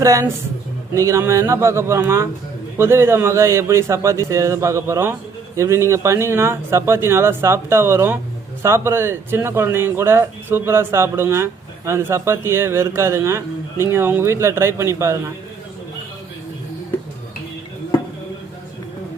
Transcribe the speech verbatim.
Friends, இன்னைக்கு நம்ம என்ன பார்க்க போறோமா, புதுவிதமாக எப்படி சப்பாத்தி செய்யறது பார்க்க போறோம். இப்படி நீங்க பண்ணீங்கன்னா சப்பாத்தி நல்லா சாஃப்டா வரும். சாப்பிட்ற சின்ன குழந்தைங்க கூட சூப்பராக சாப்பிடுங்க. அந்த சப்பாத்தியை வெறுக்காதுங்க. நீங்க உங்க வீட்டில் ட்ரை பண்ணி பாருங்க.